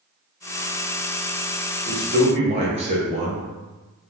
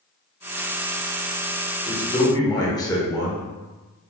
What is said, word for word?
"It's Dopey Mike," said one.